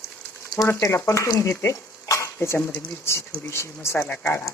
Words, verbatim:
थोडं त्याला परतून घेते. त्याच्यामध्ये मिरची थोडीशी, मसाला काळा,